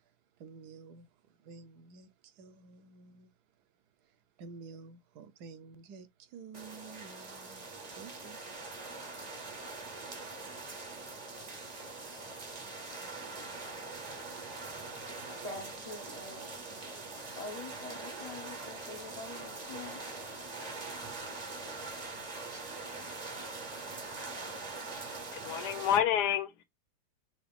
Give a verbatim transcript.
Nam yo renge kyo. Nam yo renge kyo. Thank you. Gratitude, Lord. Alisa, what time is it for everybody else here? Morning, morning.